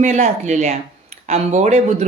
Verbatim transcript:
मेला असलेल्या आंबवडे बुद्रुक